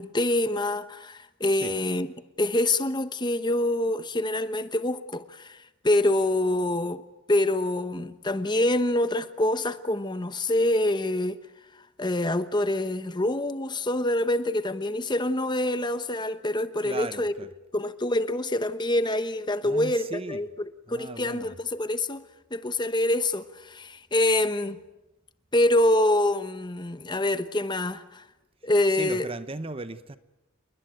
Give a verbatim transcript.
tema. Sí, Eh, es eso lo que yo generalmente busco, pero, pero también otras cosas como, no sé, eh, autores rusos de repente que también hicieron novelas, o sea, pero es por el hecho claro, de que claro. como estuve en Rusia también ahí dando Ah, vueltas, ahí sí. tur- Ah, turisteando, bueno. entonces por eso me puse a leer eso. Em, pero, mm, a ver, ¿qué más? Sí, los Eh, grandes novelistas